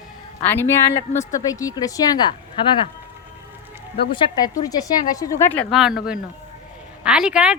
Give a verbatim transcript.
आणि मी आणल्यात मस्तपैकी इकडे शेंगा. हा बघा, बघू शकताय तुरीच्या शेंगा शिजू घातल्यात भावांनो बहिणो. आली का